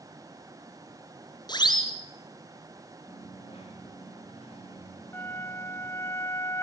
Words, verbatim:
(no speech)